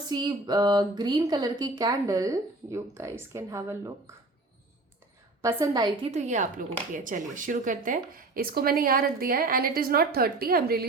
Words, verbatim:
सी green colour की candle, you guys can have a look, पसंद आई थी तो ये आप लोगों की है। चलिए शुरू करते हैं। इसको मैंने यहाँ रख दिया है and it is not thirty, I am really